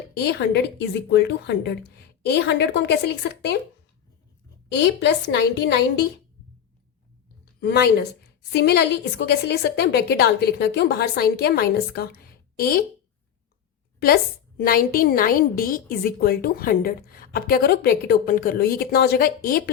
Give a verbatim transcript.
A hundred is equal two hundred. A hundred को हम कैसे लिख सकते हैं, ए plus ninety nine D minus, similarly इसको कैसे लिख सकते हैं, ब्रैकेट डाल के लिखना, क्यों, बाहर साइन किया माइनस का, ए plus ninety nine D is equal two hundred. अब क्या करो, ब्रैकेट ओपन कर लो, ये कितना हो जाएगा, ए